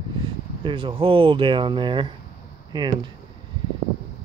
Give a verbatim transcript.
there's a hole down there, and